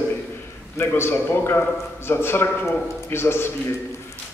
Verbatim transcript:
nego za Boga, za crkvu i za svijet.